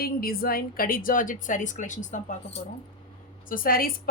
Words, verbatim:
Design கடி georgette sarees collections தான் பார்க்க போறோம். So sarees